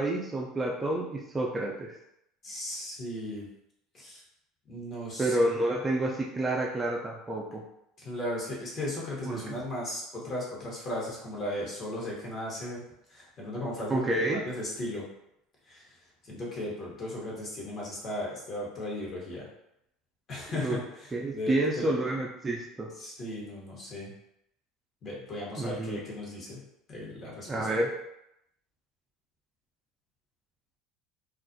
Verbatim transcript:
ahí son Platón y Sócrates. Sí, no Pero no sé. la tengo así clara, clara tampoco. Claro, es que, es que Sócrates Porque, menciona más otras, otras frases como la de solo sé que nace, de pronto como frases un ok, poquito más de ese estilo. Siento que de pronto Sócrates tiene más esta, esta otra ideología. ok. De, Pienso, de- luego existo. sí, no, no sé. Ve, podríamos ver qué, Ujú. qué nos dice eh, la A respuesta. ver.